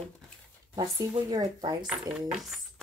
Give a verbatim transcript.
Let's see what your advice is.